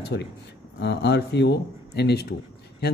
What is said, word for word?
sorry R C O N H two